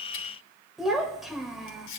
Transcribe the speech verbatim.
Your turn.